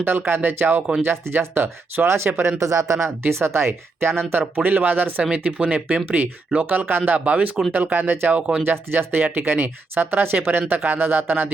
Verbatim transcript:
Quintal कांद्याची आवक होऊन जास्तीत जास्त सोळाशे पर्यंत जाताना दिसत आहे। त्यानंतर पुढील बाजार समिती पुणे पिंपरी लोकल कांदा बावीस क्विंटल कांद्याची आवक होऊन जास्तीत जास्त या ठिकाणी सतराशे पर्यंत कांदा जाताना